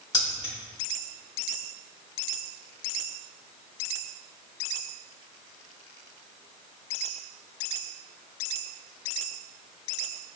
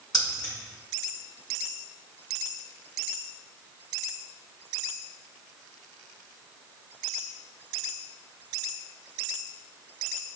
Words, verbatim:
(no speech)